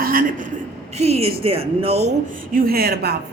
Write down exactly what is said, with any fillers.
one hundred kids there. No, you had about